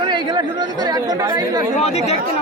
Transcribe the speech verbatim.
এই খেলা শুরু হতে এক ঘন্টা টাইম লাগবে।